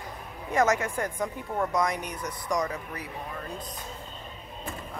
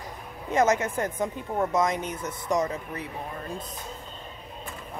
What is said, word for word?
Yeah, like I said, some people were buying these as startup reborns.